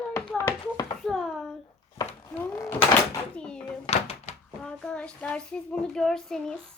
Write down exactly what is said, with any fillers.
Arkadaşlar çok güzel. Ne diyeyim? Arkadaşlar siz bunu görseniz